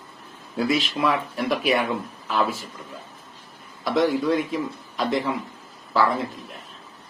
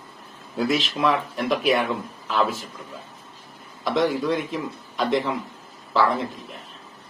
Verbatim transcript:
നിതീഷ് കുമാർ എന്തൊക്കെയാകും ആവശ്യപ്പെടുക? അത് ഇതുവരെയ്ക്കും അദ്ദേഹം പറഞ്ഞിട്ടില്ല.